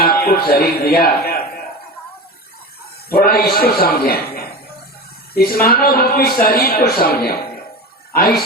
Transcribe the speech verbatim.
आपको शरीर दिया, थोड़ा इसको समझें, इस मानव रूपी शरीर को समझें।